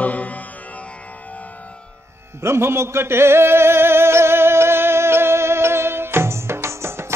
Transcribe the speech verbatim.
బ్రహ్మమొక్కటే